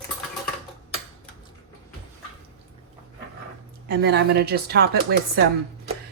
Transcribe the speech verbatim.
And then I'm gonna just top it with some